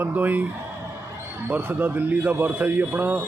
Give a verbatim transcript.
ਤੋਂ ਹੀ ਬਰਥ ਦਾ ਦਿੱਲੀ ਦਾ ਬਰਥ ਹੈ ਜੀ ਆਪਣਾ।